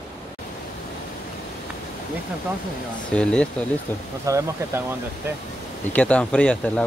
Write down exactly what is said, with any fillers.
¿Listo entonces, Iván? Sí, listo, listo. No sabemos qué tan hondo esté. ¿Y qué tan fría está el agua?